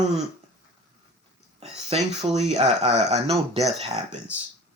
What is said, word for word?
Um, thankfully, I, I, I know death happens.